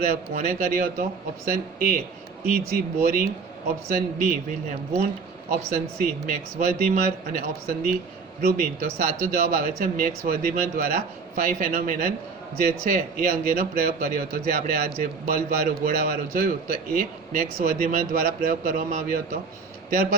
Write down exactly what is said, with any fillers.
કોને કર્યો હતો? Option A easy boring, option B William wound, option C max વર્ધીમર અને ઓપ્શન ડી રૂબિન. તો સાચો જવાબ આવે છે મેક્સ વર્ધીમર દ્વારા ફાઈવ ફેનોમેનન જે છે એ અંગેનો પ્રયોગ કર્યો હતો. જે આપણે આ જે બલ્બવાળું ગોળાવાળું જોયું તો એ મેક્સ વર્ધીમર દ્વારા પ્રયોગ કરવામાં આવ્યો હતો. ત્યાર